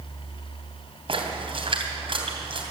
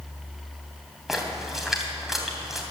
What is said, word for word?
(no speech)